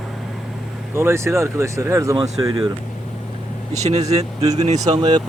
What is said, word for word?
Dolayısıyla arkadaşlar her zaman söylüyorum. İşinizi düzgün insanla yapın.